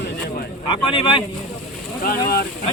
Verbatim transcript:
આપવાની ભાઈ